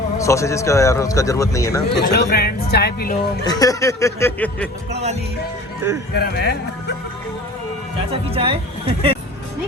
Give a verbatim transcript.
Sausages का यार उसका जरूरत नहीं है ना। हेलो फ्रेंड्स, चाय पी लो। वाली गरम है। चाचा की चाय।